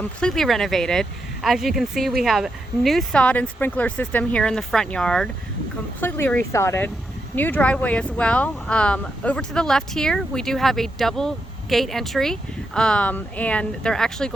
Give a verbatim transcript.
Completely renovated. As you can see, we have new sod and sprinkler system here in the front yard, completely resodded. New driveway as well. Um, over to the left here, we do have a double gate entry, um, and they're actually